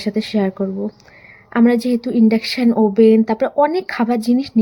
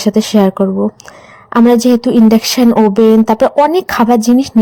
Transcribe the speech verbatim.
সাথে শেয়ার করব। আমরা যেহেতু ইন্ডাকশন ওভেন তারপর অনেক খাবার জিনিস